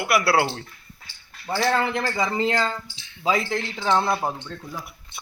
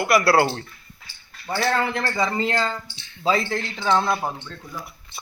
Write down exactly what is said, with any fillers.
ਉਹ ਅੰਦਰ ਰਹੂਗੀ ਬਾਈ ਯਾਰ ਹੁਣ ਜਿਵੇਂ ਗਰਮੀ ਆ ਬਾਈ ਤੇਈ ਲੀਟਰ ਆਰਾਮ ਨਾਲ ਪਾ ਦੂ ਵੀਰੇ ਖੁੱਲਾ